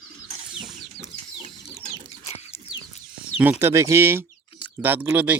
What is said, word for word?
মুখটা দেখি, দাঁতগুলো দেখি।